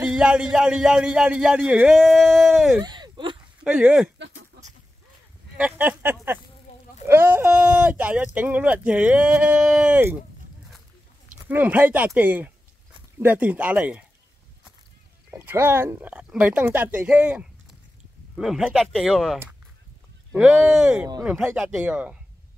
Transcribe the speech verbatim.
đi ra đi ra đi ra đi ra đi ra đi ơi ơi ơi trời ơi chừng luôn chị nó thấy cha chị để tìm ta này mấy tầng cha chị thế nó thấy cha chị rồi ơi nó thấy cha chị rồi